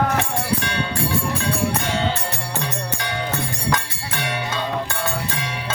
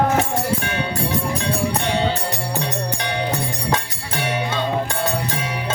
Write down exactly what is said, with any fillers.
(no speech)